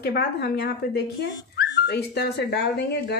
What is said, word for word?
उसके बाद हम यहाँ पे देखिए तो इस तरह से डाल देंगे।